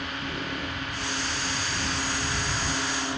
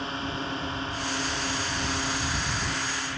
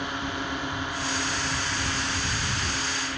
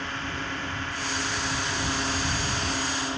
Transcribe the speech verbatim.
(no speech)